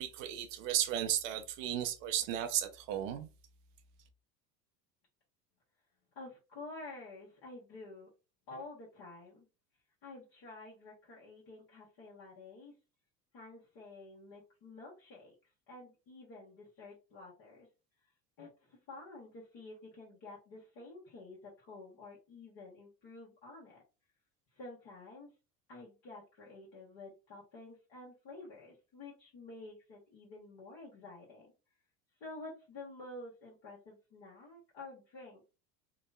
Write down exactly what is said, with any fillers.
recreate restaurant-style drinks or snacks at home? Of course, I do. All the time. I've tried recreating cafe lattes, fancy milk- milkshakes, and even dessert platters. It's fun to see if you can get the same taste at home or even improve on it. Sometimes I get creative with toppings and flavors, which makes it even more exciting. So, what's the most impressive snack or drink